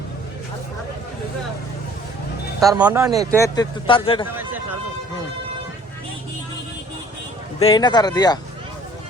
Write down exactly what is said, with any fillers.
তার মনে হয়নি তার যেটা দেই না তারা দিয়া